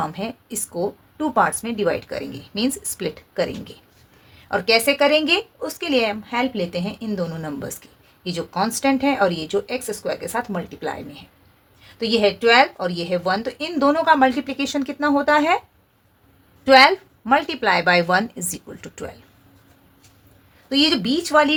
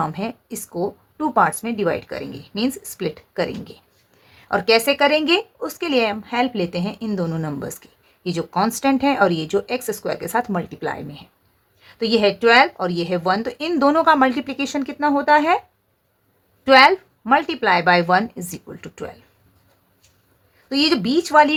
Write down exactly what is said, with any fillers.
हम है इसको टू पार्ट्स में डिवाइड करेंगे, मीन्स स्प्लिट करेंगे। और कैसे करेंगे उसके लिए हम हेल्प लेते हैं इन दोनों नंबर्स की, ये जो कांस्टेंट है और ये जो एक्स स्क्वायर के साथ मल्टीप्लाई में है। तो ये है ट्वेल्व और ये है वन, तो इन दोनों का मल्टीप्लिकेशन कितना होता है, twelve multiply by one is equal to twelve. तो ये जो बीच वाली